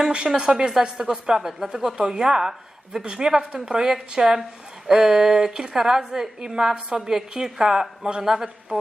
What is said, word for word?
My musimy sobie zdać z tego sprawę, dlatego to ja wybrzmiewa w tym projekcie kilka razy i ma w sobie kilka, może nawet po